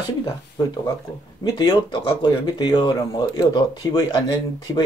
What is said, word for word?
맞습니다. 그거 똑같고 밑에 요 똑같고요. 밑에 요는 뭐 요도 티비 안엔 티비